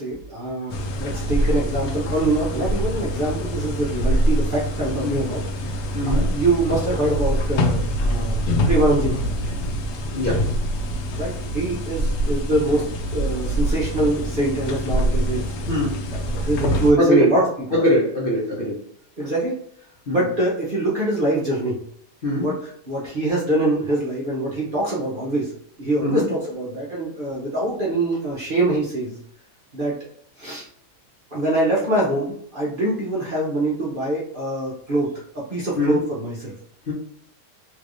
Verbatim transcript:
Uh, let's take an example, or not, not even an example, this is the reality, the fact I'm talking about. Mm-hmm. uh, you must have heard about uh, uh, Premanand. Yeah. Right? He is, is the most uh, sensational saint as of now. Hmm. His influence. Agreed, agreed, agreed, agreed. Exactly. Mm-hmm. But uh, if you look at his life journey, mm-hmm. what what he has done in his life and what he talks about always, he always mm-hmm. talks about that, and uh, without any uh, shame he says that when I left my home, I didn't even have money to buy a cloth, a piece of cloth mm-hmm. for myself. Mm-hmm.